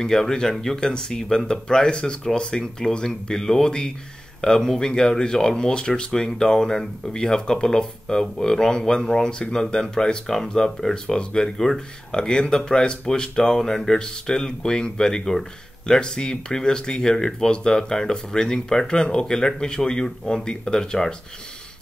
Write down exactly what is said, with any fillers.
average, and you can see when the price is crossing closing below the uh, moving average, almost it's going down, and we have couple of uh, wrong one wrong signal, then price comes up. It was very good. Again the price pushed down and it's still going very good. Let's see, previously here it was the kind of ranging pattern. Okay, let me show you on the other charts.